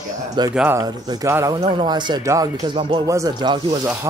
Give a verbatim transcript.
God. The God. The God. I don't know why I said dog, because my boy was a dog. He was a